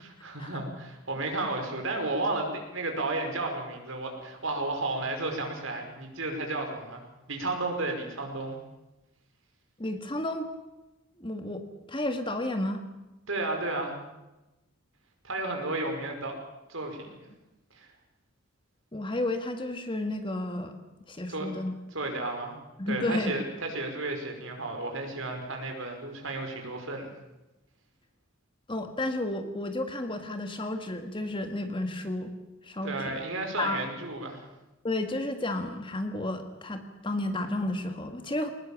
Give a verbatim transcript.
我没看过书，但是我忘了那那个导演叫什么名字。我哇，我好难受，想不起来。你记得他叫什么吗？李沧东，对，李沧东。李沧东，我我他也是导演吗？对啊，对啊，他有很多有名的作品。我还以为他就是那个写作书的呢。作家嘛。对，他对，写他写的书也写挺好的，我很喜欢他那本《川有许多愤》。哦，但是我我就看过他的《烧纸》，就是那本书《烧纸》。对，应该算原著吧。对，就是讲韩国他当年打仗的时候，其实